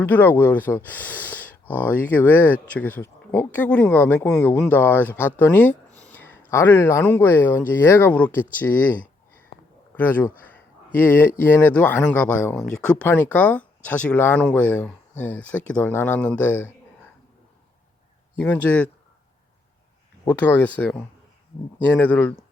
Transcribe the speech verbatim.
울더라고요. 그래서 아 이게 왜 저기서 어 깨구리인가 맹꽁이가 운다 해서 봤더니 알을 나눈 거예요. 이제 얘가 울었겠지. 그래가지고 얘, 얘네도 아는가 봐요. 이제 급하니까 자식을 낳아놓은 거예요. 예, 새끼들 낳았는데 이건 이제 어떡하겠어요. 얘네들을